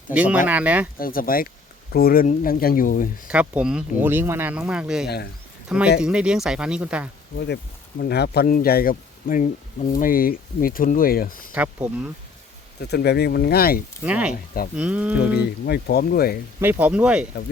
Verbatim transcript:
เลี้ยงมานานเลยนะตั้งสมัยครูเรือนยังอยู่ครับผมโอ้เลี้ยงมานานมากๆเลยทำไมถึงได้เลี้ยงสายพันธุ์นี้คุณตาว่าแต่มันหาพันธุ์ใหญ่กับมันมันไม่มีทุนด้วยเหรอครับผมแต่ทุนแบบนี้มันง่ายง่ายครับโชคดีไม่พร้อมด้วยไม่พร้อมด้วย